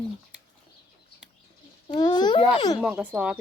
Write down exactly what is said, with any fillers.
สุดยอดมองกระสอบ